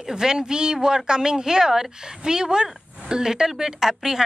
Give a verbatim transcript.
when we were coming here, we were little bit apprehensive